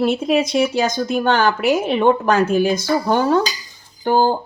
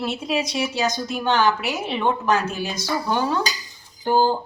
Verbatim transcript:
નીતરે છે ત્યાં સુધીમાં આપણે લોટ બાંધી લેશું ઘઉંનો. તો